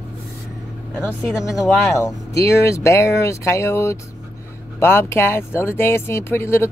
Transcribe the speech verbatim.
I don't see them in the wild. Deers, bears, coyotes, bobcats. The other day I seen a pretty little